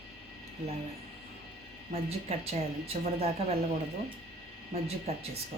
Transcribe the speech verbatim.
ఇలాగా మధ్య కట్ చేయాలి, చివరి దాకా వెళ్ళకూడదు, మధ్య కట్ చేసుకోవాలి.